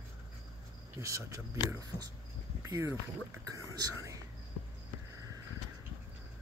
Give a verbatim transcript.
Just such a beautiful, beautiful raccoon, Sonny.